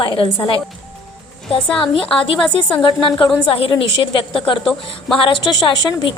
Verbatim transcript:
Viral झालाय। त्याचा आम्ही आदिवासी संघटनांकडून जाहीर निषेध व्यक्त करतो। महाराष्ट्र शासन